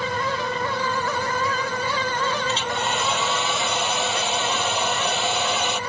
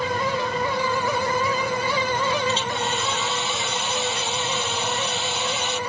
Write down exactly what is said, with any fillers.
(no speech)